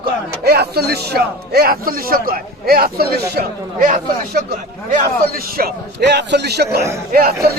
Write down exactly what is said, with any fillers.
এই আটচল্লিশশো এই আটচল্লিশশো কয় এই আটচল্লিশশো এই আটচল্লিশশো কয় এই আটচল্লিশশো এই আটচল্লিশশো কয় এই আটচল্লিশ